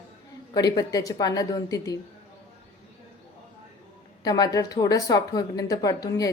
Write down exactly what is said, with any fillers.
कढीपत्त्याचे पानं दोन ते तीन, टमाटर थोडं सॉफ्ट होईपर्यंत परतून घ्यायचं.